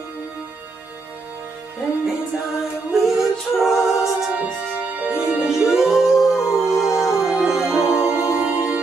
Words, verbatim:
And I will trust in you.